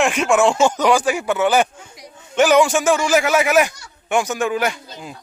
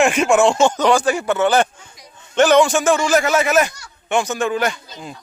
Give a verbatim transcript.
ขี้ปะโรสวัสดีขี้ปะโรเลยเลยลมสันเดอร์ดูเลยกันเลยกันเลยลมสันเดอร์ดูเลย